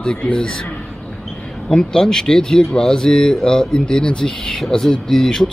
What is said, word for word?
ist. Und dann steht hier quasi, äh, in denen sich also die Schutz